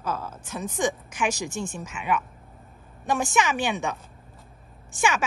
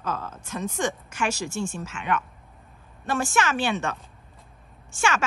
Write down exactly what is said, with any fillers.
呃层次开始进行盘绕。那么下面的下半